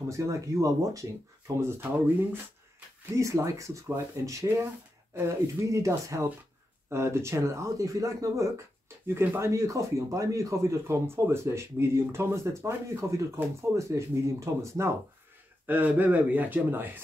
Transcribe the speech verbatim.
Thomas Janak, you are watching Thomas's Tarot Readings. Please like, subscribe and share. Uh, it really does help uh, the channel out. If you like my work, you can buy me a coffee on buymeacoffee.com forward slash medium Thomas. That's buymeacoffee.com forward slash medium Thomas. Now, uh, where were we? Yeah, Gemini.